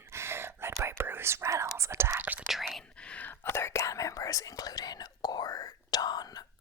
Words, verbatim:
Led by Bruce Reynolds, attacked the train. Other gang members, including Gordon